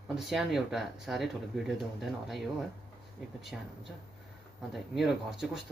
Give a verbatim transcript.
अन्त सानो एउटा साह्रै ठुलो भिडियो त हुँदैन होला यो है, एकदम सानो हुन्छ। अन्त मेरो घर चाहिँ कस्तो